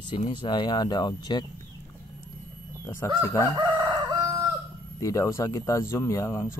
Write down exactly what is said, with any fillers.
Di sini saya ada objek, kita saksikan. Tidak usah kita zoom ya, langsung